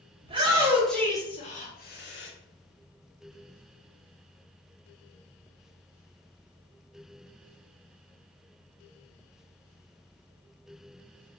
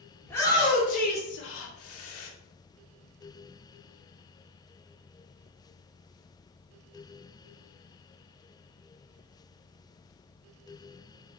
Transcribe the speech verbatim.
Oh, jeez.